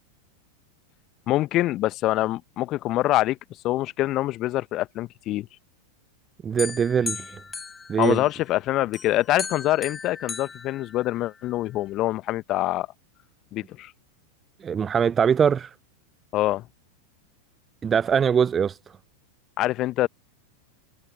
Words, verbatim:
ممكن، بس انا ممكن يكون مر عليك، بس هو مشكلة ان هو مش بيظهر في الافلام كتير. دير ديفل. هو ما ليه؟ ظهرش في افلام قبل كده. انت عارف كان ظهر امتى؟ كان ظهر في فيلم سبايدر مان نو واي هوم، اللي هو المحامي بتاع بيتر. المحامي بتاع بيتر؟ اه. ده في انهي جزء يا اسطى؟ عارف انت